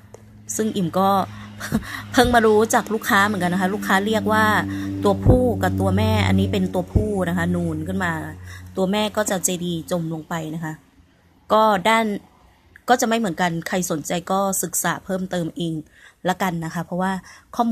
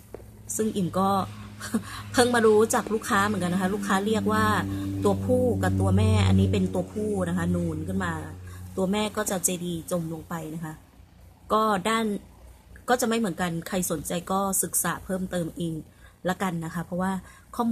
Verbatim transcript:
ซึ่งอิ่มก็เพิ่งมารู้จากลูกค้าเหมือนกันนะคะลูกค้าเรียกว่าตัวผู้กับตัวแม่อันนี้เป็นตัวผู้นะคะนูนขึ้นมาตัวแม่ก็จะเจดีจมลงไปนะคะก็ด้านก็จะไม่เหมือนกันใครสนใจก็ศึกษาเพิ่มเติมเองละกันนะคะเพราะว่าข้อมูล